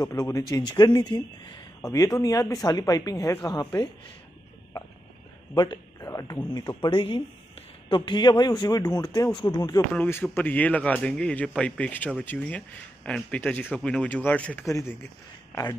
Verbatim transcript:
आप लोगों ने चेंज करनी थी। अब ये तो नहीं याद भी साली पाइपिंग है कहाँ पे, बट ढूंढनी तो पड़ेगी। तो ठीक है भाई, उसी को ढूंढते हैं, उसको ढूंढ के अपन लोग इसके ऊपर ये लगा देंगे, ये जो पाइप एक्स्ट्रा बची हुई है, एंड पिताजी इसका कोई ना कोई जुगाड़ सेट कर ही देंगे।